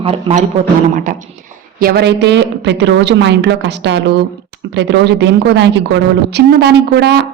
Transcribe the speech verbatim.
మారిపోతుంది అన్నమాట. ఎవరైతే ప్రతిరోజు మా ఇంట్లో కష్టాలు, ప్రతిరోజు దేనికో దానికి గొడవలు, చిన్నదానికి కూడా